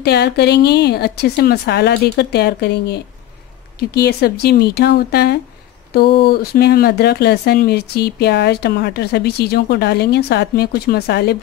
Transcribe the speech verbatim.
तैयार करेंगे, अच्छे से मसाला देकर तैयार करेंगे, क्योंकि ये सब्ज़ी मीठा होता है तो उसमें हम अदरक, लहसुन, मिर्ची, प्याज, टमाटर सभी चीज़ों को डालेंगे, साथ में कुछ मसाले